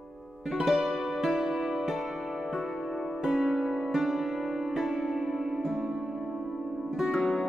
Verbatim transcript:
(no speech)